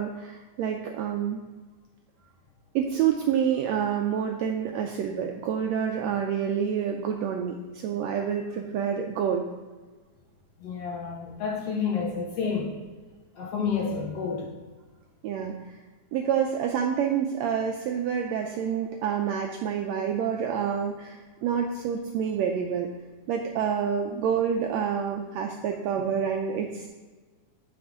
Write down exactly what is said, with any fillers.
like um, it suits me uh, more than a silver. Gold are uh, really uh, good on me, so I will prefer gold. Yeah, that's really nice. And same uh, for me as well. Gold. Yeah, because uh, sometimes uh, silver doesn't uh, match my vibe or uh, not suits me very well. But uh, gold uh, has that power, and it's